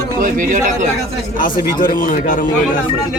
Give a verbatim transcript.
ওই ভিডিওটা আছে ভিতরে মনে হয় কারণ